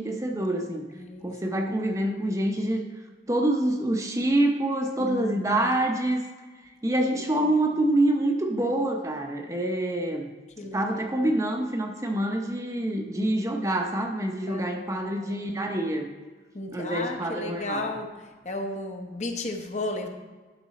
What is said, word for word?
enriquecedor, assim, quando você vai convivendo com gente de todos os, os tipos, todas as idades, e a gente forma uma turminha muito boa, cara. É, Que tava até legal. combinando no final de semana de, de ir jogar, sabe? Mas de jogar em quadra de areia, ao invés de Ah, que quadra normal. legal. É o beach vôlei.